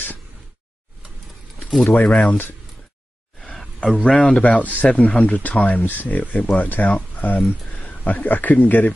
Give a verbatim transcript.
all the way around, around about seven hundred times it, it worked out. um, I, I couldn't get it